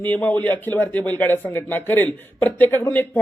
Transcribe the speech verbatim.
नियमावली अखिल भारतीय बैलगाड्या संघटना करेल. प्रत्येकाकडून एक